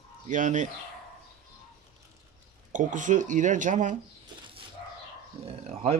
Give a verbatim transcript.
yani kokusu iğrenç ama e, hayvan